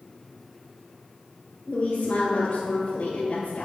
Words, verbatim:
Louise smiled rather scornfully, and Beth scowled.